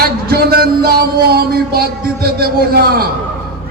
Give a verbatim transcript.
একজনের নামও আমি বাদ দিতে দেব না।